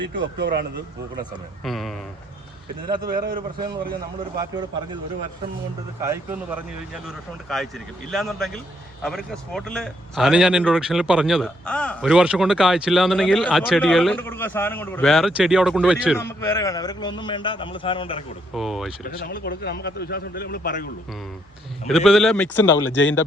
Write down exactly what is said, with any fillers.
October ആണ് ഇത് പൂക്കുന്ന സമയം. പിന്നെ ഇതിനകത്ത് വേറെ ഒരു പ്രശ്നം എന്ന് പറഞ്ഞാൽ നമ്മളൊരു പാർട്ടിയോട് പറഞ്ഞത് ഒരു വർഷം കൊണ്ട് ഇത് കായ്ക്കുമെന്ന് പറഞ്ഞു കഴിഞ്ഞാൽ ഒരു വർഷം കൊണ്ട് കായ്ച്ചിരിക്കും. ഇല്ലാന്നുണ്ടെങ്കിൽ അവർക്ക് സ്പോട്ടില് ആണ് ഞാൻ ഇൻട്രൊഡക്ഷനിൽ പറഞ്ഞത്. ഒരു വർഷം കൊണ്ട് കായ്ച്ചില്ല എന്നുണ്ടെങ്കിൽ ആ ചെടികൾ വേറെ ചെടി അവിടെ കൊണ്ട് വെച്ചു നമുക്ക് വേറെ വേണം. അവർക്ക് ഒന്നും വേണ്ട, നമ്മൾ സാധനം കൊണ്ട് ഇറക്കി കൊടുക്കും. ഓ ശരി, നമ്മൾ കൊടുക്കുക, നമുക്ക് അത്ര വിശ്വാസം ഉണ്ടെങ്കിൽ നമ്മൾ പറയുള്ളൂ. ഇതിപ്പോ ഇതില് മിക്സ് ഉണ്ടാവില്ല ജെയിന്റെ